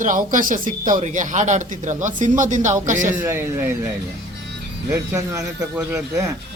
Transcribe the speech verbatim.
ಅವಕಾಶ ಸಿಕ್ತವ್ರಿಗೆ ಹಾಡು ಹಾಡ್ತಿದ್ರಲ್ವಾ, ಸಿನಿಮಾದಿಂದ ಅವಕಾಶ ಇಲ್ಲ ಇಲ್ಲ ಇಲ್ಲ ಇಲ್ಲ ದರ್ಶನ್ ಮನೆ ತಗೋದ್ರಂತೆ